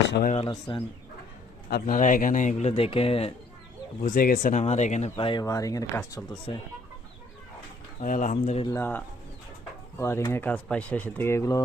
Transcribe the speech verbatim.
সবাই ভালো আছেন? আপনারা এখানে এগুলো দেখে বুঝে গেছেন আমার এখানে প্রায় ওয়ারিংয়ের কাজ চলতেছে। আলহামদুলিল্লাহ ওয়ারিংয়ের কাজ প্রায় শেষের দিকে। এগুলো